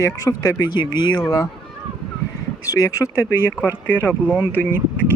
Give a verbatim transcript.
Якщо в тебе є вілла, якщо в тебе є квартира в Лондоні,